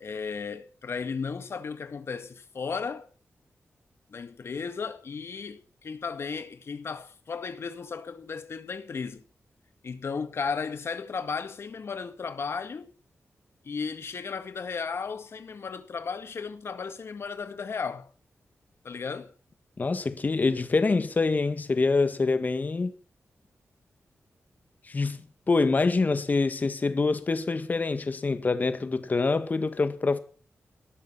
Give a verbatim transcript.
é, para ele não saber o que acontece fora da empresa e quem tá, dentro, quem tá fora da empresa não sabe o que acontece dentro da empresa. Então o cara ele sai do trabalho sem memória do trabalho e ele chega na vida real sem memória do trabalho e chega no trabalho sem memória da vida real. Tá ligado? Nossa, que é diferente isso aí, hein? Seria, seria bem. dif- Pô, imagina você ser duas pessoas diferentes, assim, pra dentro do trampo e do trampo pra